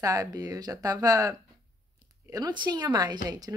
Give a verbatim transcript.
sabe? Eu já tava... Eu não tinha mais, gente.